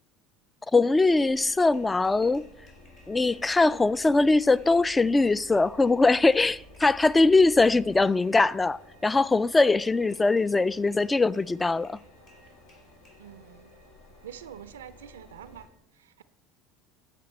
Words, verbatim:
红绿色盲，你看红色和绿色都是绿色，会不会他他对绿色是比较敏感的？然后红色也是绿色，绿色也是绿色，这个不知道了。嗯，没事，我们先来揭晓答案吧。